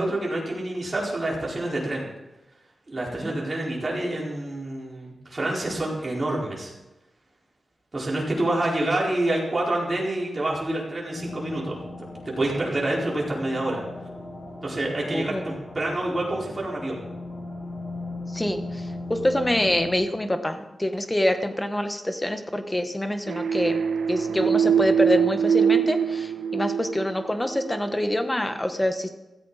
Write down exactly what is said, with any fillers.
Otro que no hay que minimizar son las estaciones de tren. Las estaciones de tren en Italia y en Francia son enormes. Entonces no es que tú vas a llegar y hay cuatro andenes y te vas a subir al tren en cinco minutos. Te podéis perder adentro y puedes estar media hora. Entonces hay que llegar temprano, igual como si fuera un avión. Sí, justo eso me, me dijo mi papá. Tienes que llegar temprano a las estaciones porque sí me mencionó que, que, es, que uno se puede perder muy fácilmente y más pues que uno no conoce, está en otro idioma. O sea, si